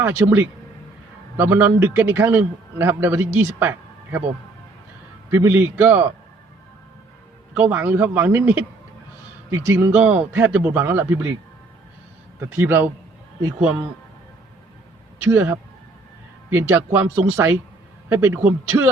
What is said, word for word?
แชมเปี้ยนลีกเรามานอนดึกกันอีกครั้งหนึ่งนะครับในวันที่ยี่สิบแปดครับผมพรีเมียร์ลีกก็ก็หวังอยู่ครับหวังนิดๆจริงๆมันก็แทบจะหมดหวังแล้วแหละพรีเมียร์ลีกแต่ทีมเรามีความเชื่อครับเปลี่ยนจากความสงสัยให้เป็นความเชื่อ